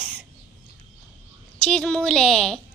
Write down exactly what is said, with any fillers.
चिरमुरे